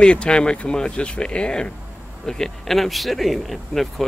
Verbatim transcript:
Any time I come out just for air, okay, and I'm sitting, and of course